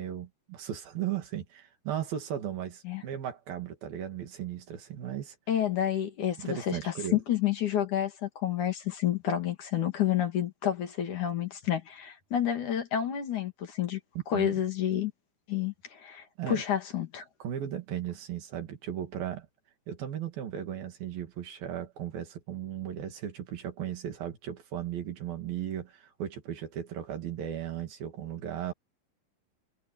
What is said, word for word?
meio assustador, assim. Não assustador, mas É. meio macabro, tá ligado? Meio sinistro, assim, mas É, daí, eh, se você interessante, a curioso. simplesmente jogar essa conversa, assim, pra alguém que você nunca viu na vida, talvez seja realmente estranho. Mas deve é é um exemplo, assim, de Entendo. coisas de de É, puxar assunto. comigo depende, assim, sabe? Tipo, pra. Eu também não tenho vergonha, assim, de puxar conversa com uma mulher se eu, tipo, já conhecer, sabe? Tipo, for amigo de uma amiga, ou, tipo, já ter trocado ideia antes em algum lugar.